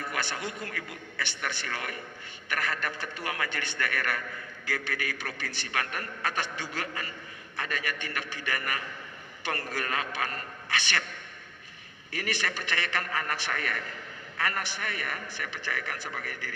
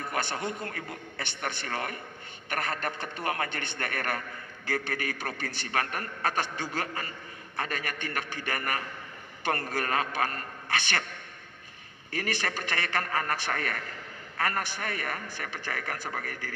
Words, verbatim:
Kuasa hukum Ibu Esther Siloy terhadap Ketua Majelis Daerah G P D I Provinsi Banten atas dugaan adanya tindak pidana penggelapan aset. Ini saya percayakan anak saya. Anak saya, saya percayakan sebagai diri